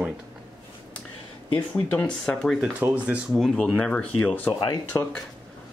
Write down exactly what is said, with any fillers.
joint. If we don't separate the toes, this wound will never heal. So I took